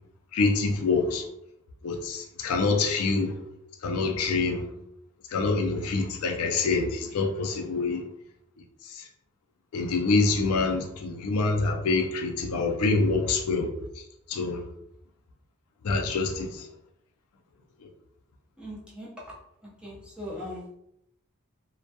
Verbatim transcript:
creative works, but it cannot feel, it cannot dream, it cannot innovate. Like I said, it's not possible. It- It's in the ways humans do. Humans are very creative. Our brain works well. So that's just it. Okay. Okay. So um